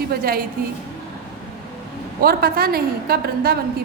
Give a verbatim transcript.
बजाई थी और पता नहीं कब वृंदावन की